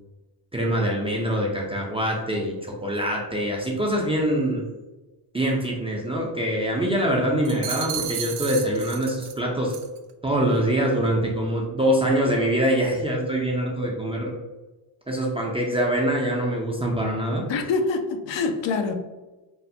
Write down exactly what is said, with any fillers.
crema de almendra o de cacahuate y chocolate, así cosas bien, bien fitness, ¿no? Que a mí ya la verdad ni me agradan porque yo estoy desayunando esos platos todos los días durante como dos años de mi vida y ya, ya estoy bien harto de comer esos pancakes de avena, ya no me gustan para nada. Claro.